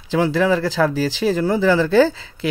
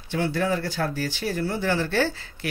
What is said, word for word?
যেমন দিনাদারকে ছাড় দিয়েছি, এই জন্য দিনাদারকে